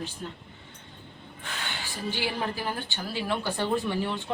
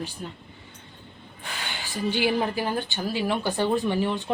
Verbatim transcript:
ಸಂಜೆ ಏನು ಮಾಡ್ತೀನಿ ಅಂದ್ರೆ ಚಂದ ಇನ್ನೊಂದು ಕಸ ಗುಡಿಸಿ ಮನೆ ಒರೆಸ್ಕೊಂಡು